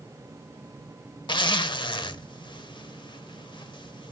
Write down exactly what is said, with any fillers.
(no speech)